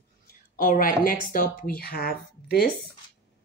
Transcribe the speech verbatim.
All right, next up we have this.